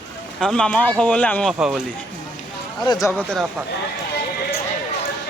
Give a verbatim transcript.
আমার মামা আফা বলে আমি আফা বলি। আরে জগতের আফা।